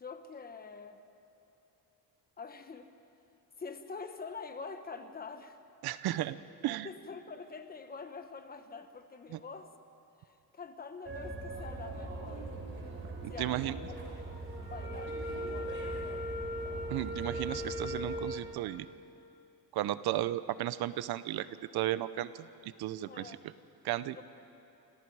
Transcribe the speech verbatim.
Yo que... A ver, si estoy sola igual cantar. Si estoy con gente igual mejor bailar, porque mi voz cantando no es que sea la mejor. Si ¿Te imaginas? Bailando igual. ¿Te imaginas que estás en un concierto y cuando todo apenas va empezando y la gente todavía no canta y tú desde el principio canta y